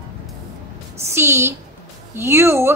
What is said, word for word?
C U